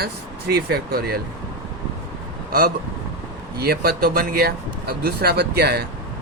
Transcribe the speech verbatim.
Three factorial. अब ये पद तो बन गया। अब दूसरा पद क्या है,